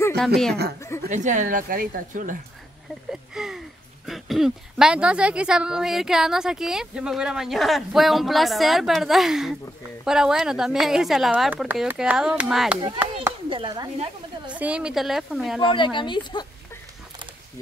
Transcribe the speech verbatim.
También. Échale la carita chula. Va, entonces quizás vamos a ir quedándonos aquí. Yo me voy a bañar. Fue un placer, ¿verdad? Sí, porque... Pero bueno, también irse a lavar porque yo he quedado mal. Sí, mi teléfono ya lo vamos a...